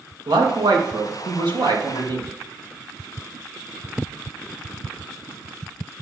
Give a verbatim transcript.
Like White Pearl, he was right on the name.